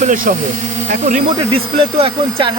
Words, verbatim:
Display সহ। এখন রিমোটের display তো এখন চার